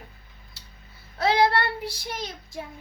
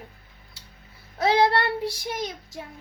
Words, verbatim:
Öyle ben bir şey yapacağım.